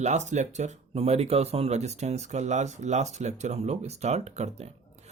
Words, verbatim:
Last lecture numericals on resistance का last last lecture हम लोग स्टार्ट करते हैं।